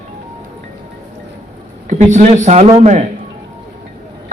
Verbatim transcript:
कि पिछले सालों में